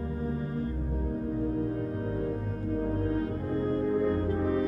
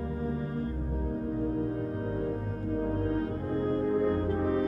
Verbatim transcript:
(no speech)